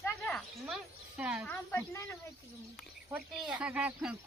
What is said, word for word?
सगळा मग आंबट नाही ना व्हायची होती सगळा